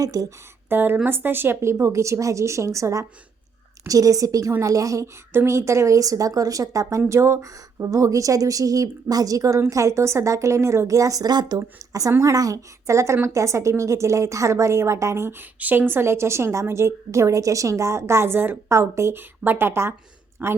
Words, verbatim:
येतील. तर मस्त अशी आपली भोगीची भाजी शेंग सोडा ची रेसिपी घेऊन आली आहे. तुम्ही इतर वेळीसुद्धा करू शकता, पण जो भोगीच्या दिवशी ही भाजी करून खाईल तो सदाकाळ निरोगी राहतो असं म्हण आहे. चला तर मग त्यासाठी मी घेतलेले आहेत हरभरे, वाटाणे, शेंग सोल्याच्या शेंगा म्हणजे घेवड्याच्या शेंगा, गाजर, पावटे, बटाटा